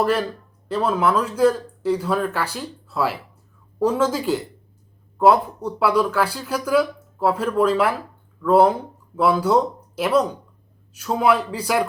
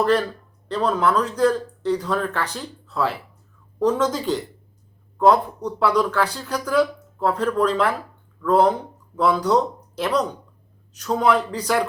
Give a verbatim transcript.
ভোগেন এমন মানুষদের এই ধরনের কাশি হয়। অন্যদিকে কফ উৎপাদন কাশির ক্ষেত্রে কফের পরিমাণ, রং, গন্ধ এবং সময় বিচার